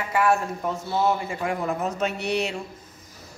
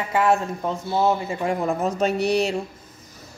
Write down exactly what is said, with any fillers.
a casa, limpar os móveis, agora eu vou lavar os banheiros.